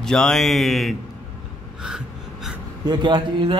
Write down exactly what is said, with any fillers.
Giant ये क्या चीज़ है?